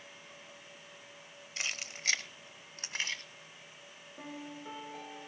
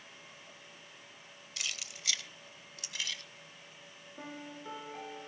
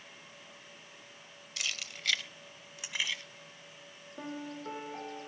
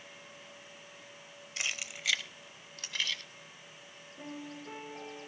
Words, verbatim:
(no speech)